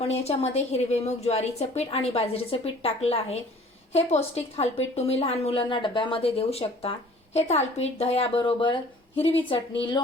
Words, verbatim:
पण याच्यामध्ये हिरवे मूग, ज्वारीचं पीठ आणि बाजरीचं पीठ टाकलं आहे। हे पौष्टिक थालीपीठ तुम्ही लहान मुलांना डब्यामध्ये देऊ शकता। हे थालीपीठ दह्याबरोबर, हिरवी चटणी,